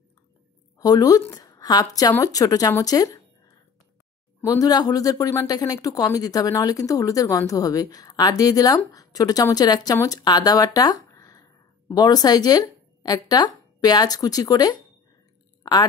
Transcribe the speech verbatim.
হলুদ হাফ চামচ ছোট চামচের। বন্ধুরা হলুদের পরিমাণটা এখানে একটু কমই দিতে হবে, নাহলে কিন্তু হলুদের গন্ধ হবে। আর দিয়ে দিলাম ছোট চামচের এক চামচ আদা বাটা, বড় সাইজের একটা পেঁয়াজ কুচি করে, আর